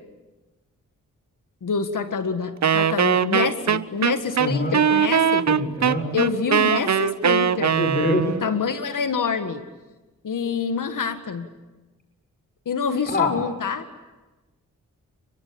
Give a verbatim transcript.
dos tartaruga, tartaruga Nessie, o Nessie Splinter, conhece? Eu vi o Nessie Splinter, o tamanho era enorme, em Manhattan. E não vi só um, tá?